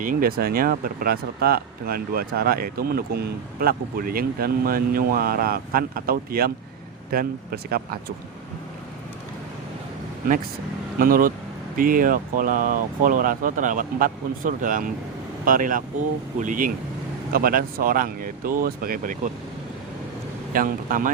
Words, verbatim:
Bullying biasanya berperan serta dengan dua cara, yaitu mendukung pelaku bullying dan menyuarakan atau diam dan bersikap acuh. Next, menurut biokolaborasi terdapat empat unsur dalam perilaku bullying kepada seseorang, yaitu sebagai berikut. Yang pertama